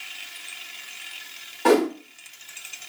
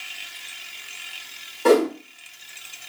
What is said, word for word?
(no speech)